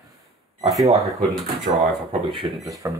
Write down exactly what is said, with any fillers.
I feel like I couldn't drive. I probably shouldn't, just from